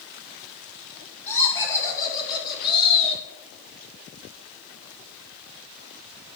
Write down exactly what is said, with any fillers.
(no speech)